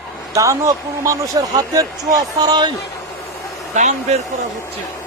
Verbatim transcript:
ডানও কোনো মানুষের হাতের ছোঁয়া ছাড়াই ডান বের করা হচ্ছে।